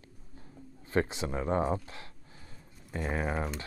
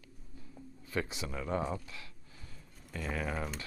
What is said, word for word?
fixing it up, and